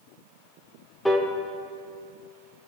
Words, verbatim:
(no speech)